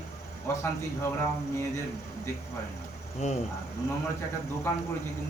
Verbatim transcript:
অশান্তি ঝগড়া মেয়েদের দেখতে পারে না। হুম। আর দু নম্বর হচ্ছে একটা দোকান করেছে কিন্তু